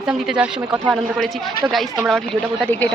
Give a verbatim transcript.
Exam দিতে যাওয়ার সময় কত আনন্দ করেছি। তো গাইস তোমরা আমার ভিডিওটা পুরোটা দেখবে।